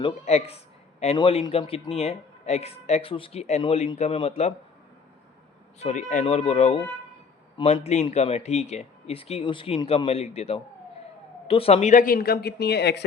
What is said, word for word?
लोग x annual income कितनी है, एक्स एक्स उसकी एनुअल इनकम है, मतलब सॉरी एनुअल बोल रहा हूँ, मंथली इनकम है, ठीक है, इसकी उसकी इनकम मैं लिख देता हूँ। तो समीरा की इनकम कितनी है, एक्स